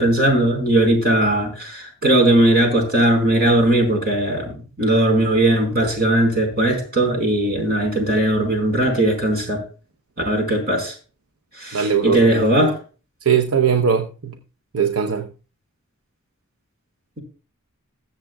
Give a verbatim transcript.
pensando y ahorita creo que me iré a acostar, me iré a dormir porque no he dormido bien básicamente por esto y nada, intentaré dormir un rato y descansar. A ver qué pasa. Dale, Y te bro. dejo, ¿va? Sí, está bien, bro. Descansa.